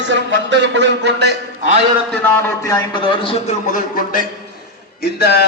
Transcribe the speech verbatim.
வந்தது முதல் கொண்டே ஆயிரத்தி நானூத்தி ஐம்பது வருஷங்கள் முதல் கொண்டே இந்த